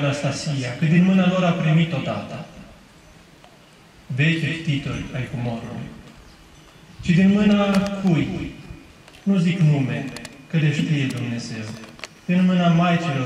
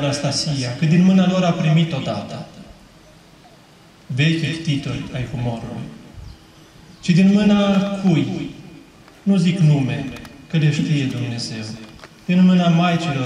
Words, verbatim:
Anastasia, că din mâna lor a primit odată vechi titori ai humorului. Și din mâna cui, nu zic nume, că le știe Dumnezeu, din mâna maicilor